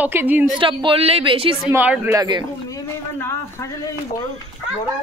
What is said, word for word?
ওকে জিন্সটা পরলেই বেশি স্মার্ট লাগে।